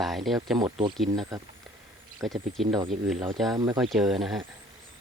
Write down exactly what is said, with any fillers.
สายเดี๋ยวจะหมดตัวกินนะครับก็จะไปกินดอกอย่างอื่นเราจะไม่ค่อยเจอนะฮะ